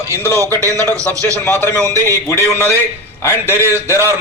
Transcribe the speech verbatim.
ఇందులో ఒకటి ఏంటంటే ఒక సబ్ స్టేషన్ మాత్రమే ఉంది, ఈ గుడి ఉన్నది, and there is there are